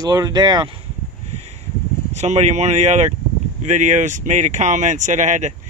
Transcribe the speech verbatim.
Loaded down. Somebody in one of the other videos made a comment, said I had to